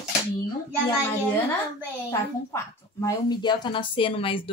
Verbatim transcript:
E a, e a Mariana tá com quatro. Mas o Miguel tá nascendo mais dois.